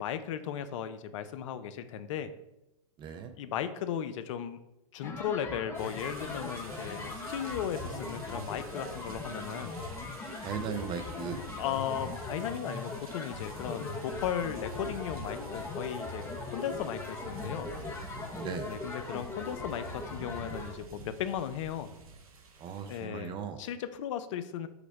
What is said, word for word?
마이크를 통해서 이제 말씀하고 계실 텐데 네. 이 마이크도 이제 좀 준프로 레벨 뭐 예를 들면은 이제 스튜디오에서 쓰는 그런 마이크 같은 걸로 하면은 다이나믹 마이크. 어 다이나믹은 아니고 보통 이제 그런 보컬 레코딩용 마이크 거의 이제 콘덴서 마이크를 쓰는데요. 네. 네 근데 그런 콘덴서 마이크 같은 경우에는 이제 뭐 몇백만 원 해요. 아 네. 정말요? 실제 프로 가수들이 쓰는